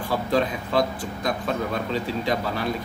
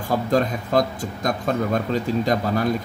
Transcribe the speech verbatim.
শব্দৰ শেষত যুক্তাক্ষৰ ব্যৱহাৰ কৰি তিনিটা বানান